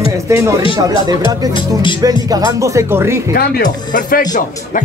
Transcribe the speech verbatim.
Este no rija, habla de brackets, tu nivel y cagando se corrige. Cambio, perfecto. La